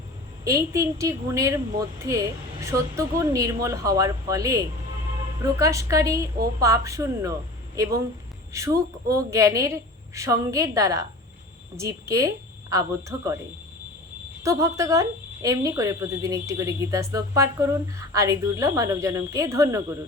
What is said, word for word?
এই তিনটি গুণের মধ্যে সত্যগুণ নির্মল হওয়ার ফলে প্রকাশকারী ও পাপশূন্য এবং সুখ ও জ্ঞানের সঙ্গের দ্বারা জীবকে আবদ্ধ করে। তো ভক্তগণ, এমনি করে প্রতিদিন একটি করে গীতা শ্লোক পাঠ করুন আর এই দুর্লভ মানব জন্মকে ধন্য করুন।